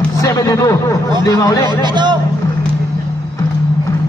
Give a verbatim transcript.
seventy-two. Lima ulit.